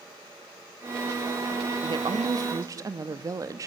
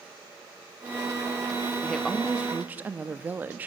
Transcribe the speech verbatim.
They almost reached another village.